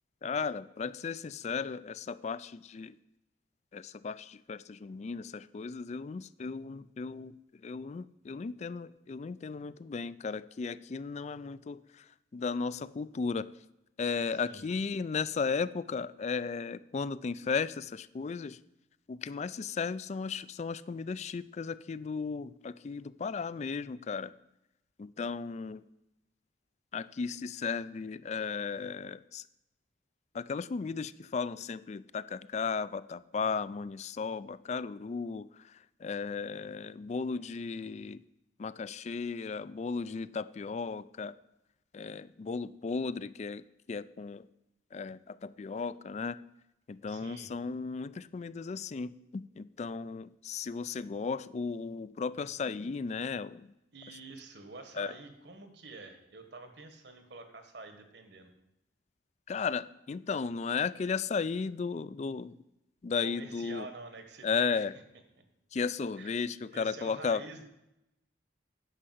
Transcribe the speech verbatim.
Cara, pra te ser sincero, essa parte de essa parte de festa junina, essas coisas, eu não, eu, eu, eu, não- eu não entendo, eu não entendo muito bem, cara, que aqui não é muito da nossa cultura. É, Sim. aqui nessa época, é, quando tem festa, essas coisas, o que mais se serve são as, são as comidas típicas aqui do, aqui do Pará mesmo, cara. Então, aqui se serve é, aquelas comidas que falam sempre tacacá, vatapá, maniçoba, caruru, eh, bolo de macaxeira, bolo de tapioca, eh, bolo podre, que é, que é com eh, a tapioca, né? Então, Sim. são muitas comidas assim. Então, se você gosta, o, o próprio açaí, né? Acho que Isso, o é, açaí, como que é? Eu tava pensando em colocar açaí dependendo. cara, então, não é aquele açaí do, do daí Comercial do não, né, que você diz. é, que é sorvete que o cara Esse é o coloca. raiz.